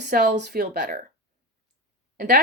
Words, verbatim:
cells feel better. And that